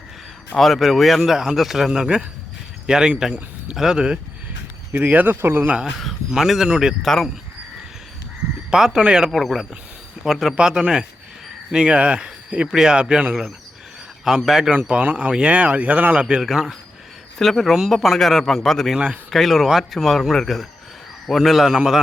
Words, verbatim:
அவ்வளோ பேர் உயர்ந்த அந்தஸ்தில் இருந்தவங்க இறங்கிட்டாங்க. அதாவது இது எதை சொல்லுதுன்னா, மனிதனுடைய தரம். பார்த்தோன்னே எடை போடக்கூடாது. ஒருத்தரை பார்த்தோன்னே நீங்கள் இப்படியா அப்படியானு கூடாது. அவன் பேக்ரவுண்ட் போகணும், அவன் ஏன் எதனால் அப்படி இருக்கான். சில பேர் ரொம்ப பணக்காராக இருப்பாங்க, பார்த்துக்கிட்டிங்களா, கையில் ஒரு வாட்ச் மாதிரி கூட இருக்காது. ஒன்றும் இல்லை, நம்ம தான்